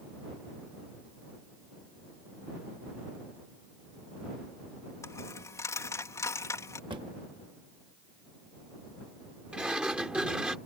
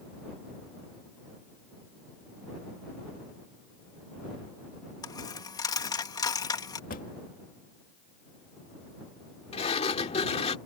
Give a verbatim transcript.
(no speech)